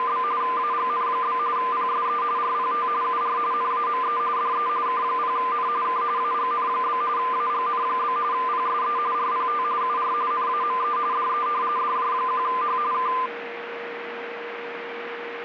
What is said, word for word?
(no speech)